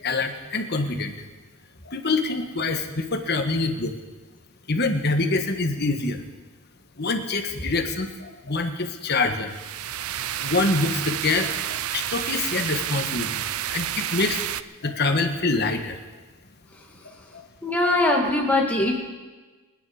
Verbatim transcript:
alert, and confident. People think twice before traveling a group. Even navigation is easier. One checks directions, one keeps charger, one books the cab, totally shared responsibility, and it makes the travel feel lighter. Yeah, I agree, but it